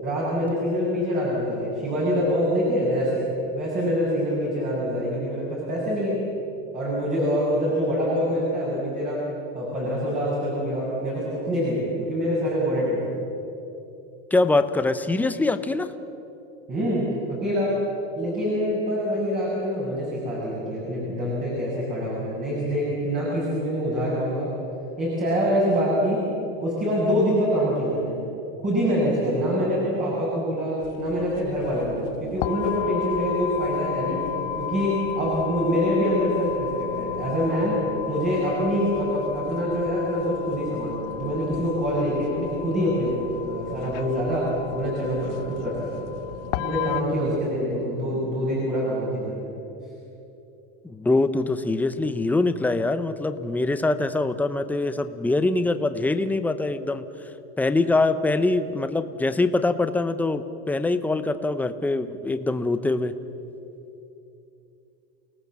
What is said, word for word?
रात में तो सीरियल पीछे डाल देते थे, शिवाजी द बॉस देखे वैसे वैसे मेरे सीरियल पीछे डाल देता है, क्योंकि मेरे पास पैसे नहीं है। और मुझे और उधर जो वड़ा पाव मिलता है वो भी तेरा पंद्रह सोलह आजकल हो गया, और मेरे पास इतने भी नहीं क्योंकि मेरे सारे वर्ल्ड थे। क्या बात कर रहा है, सीरियसली अकेला? हम्म अकेला। लेकिन पर वही रात में ना मुझे सिखा दिया कि अपने दम पे कैसे खड़ा होना है। नेक्स्ट डे ना किसी से मैं उधार मांगा, एक चाय वाले से बात की, उसके बाद दो दिन का काम किया मैंने, खुद ही मैनेज किया। ना मैंने अपने पापा को बोला, ना मैंने अपने घर वालों को बोला, क्योंकि उन लोगों को टेंशन लेने कोई फायदा है नहीं, क्योंकि अब मेरे भी अंदर सेल्फ रिस्पेक्ट है एज अ मैन। मुझे अपनी अपना जो है अपना सब खुद ही संभालना है, तो मैंने किसी को कॉल नहीं किया, मैंने खुद ही अपने सारा बहुत ज़्यादा मैंने चलो कुछ कर सकता मैंने काम किया। उसके दिन दो दो दिन पूरा काम किया। ब्रो तू तो सीरियसली हीरो निकला यार, मतलब मेरे साथ ऐसा होता मैं तो ये सब बियर ही नहीं कर पाता, झेल ही नहीं पाता एकदम। पहली का पहली मतलब जैसे ही पता पड़ता मैं तो पहला ही कॉल करता हूँ घर पे एकदम रोते हुए।